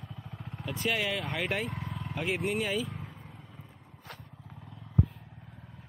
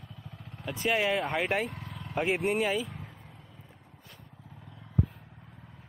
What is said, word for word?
अच्छी आई height I, बाकी इतनी नहीं आई।